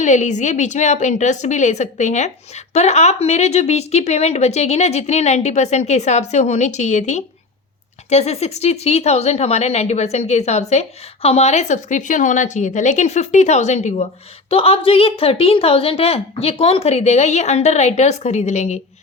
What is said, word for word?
ले लीजिए, बीच में आप इंटरेस्ट भी ले सकते हैं, पर आप मेरे जो बीच की पेमेंट बचेगी ना, जितनी नाइन्टी परसेंट के हिसाब से होनी चाहिए थी, जैसे सिक्सटी थ्री थाउजेंड हमारे नाइन्टी परसेंट के हिसाब से हमारे सब्सक्रिप्शन होना चाहिए था, लेकिन फिफ्टी थाउजेंड ही हुआ। तो अब जो ये थर्टीन थाउजेंड है ये कौन खरीदेगा? ये अंडर राइटर्स खरीद लेंगे।